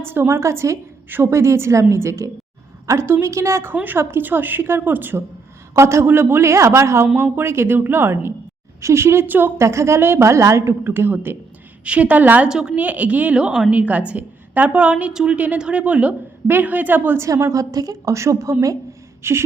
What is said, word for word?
তোমার কাছে সঁপে দিয়েছিলাম নিজেকে, আর তুমি কিনা এখন সব কিছু অস্বীকার করছো। কথাগুলো বলে আবার হাউমাউ করে কেঁদে উঠল অর্ণি। শিশিরের চোখ দেখা গেল এবার লাল টুকটুকে হতে। সে তার লাল চোখ নিয়ে এগিয়ে এলো অর্ণির কাছে। তারপর অর্ণির চুল টেনে ধরে বলল, বের হয়ে যা বলছে আমার ঘর থেকে, অসভ্য মেয়ে।